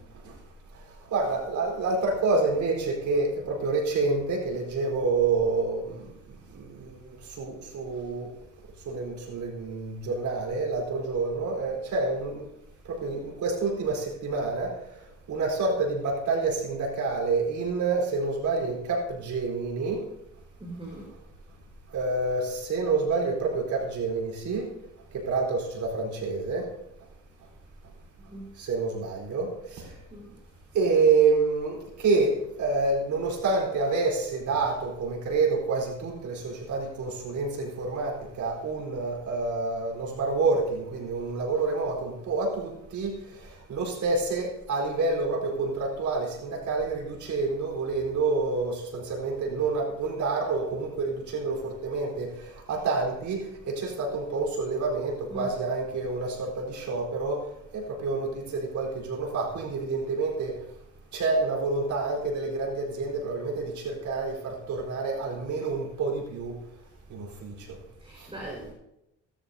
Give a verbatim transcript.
Guarda, l'altra cosa invece che è proprio recente, che leggevo su, su, sul, sul giornale l'altro giorno, eh, c'è proprio in quest'ultima settimana una sorta di battaglia sindacale in, se non sbaglio, in Capgemini, mm-hmm. eh, se non sbaglio è proprio Capgemini, sì, che peraltro è una società francese, se non sbaglio, e che eh, nonostante avesse dato, come credo quasi tutte le società di consulenza informatica, un, uh, uno smart working, quindi un lavoro remoto un po' a tutti, lo stesse a livello proprio contrattuale, sindacale, riducendo, volendo sostanzialmente non darlo o comunque riducendolo fortemente a tanti, e c'è stato un po' un sollevamento, quasi anche una sorta di sciopero. È proprio notizia di qualche giorno fa, quindi evidentemente c'è una volontà anche delle grandi aziende probabilmente di cercare di far tornare almeno un po' di più in ufficio. Beh,